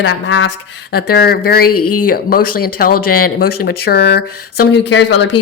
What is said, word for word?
that mask, that they're very emotionally intelligent, emotionally mature, someone who cares about other people.